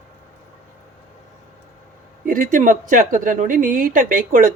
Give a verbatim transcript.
ಈ ರೀತಿ ಮಗ್ಚಿ ಹಾಕಿದ್ರೆ ನೋಡಿ ನೀಟಾಗಿ ಬೇಯ್ಕೊಳ್ಳುತ್ತೆ.